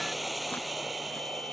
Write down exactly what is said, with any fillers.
(no speech)